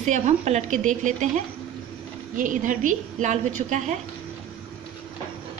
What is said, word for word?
इसे अब हम पलट के देख लेते हैं। ये इधर भी लाल हो चुका है।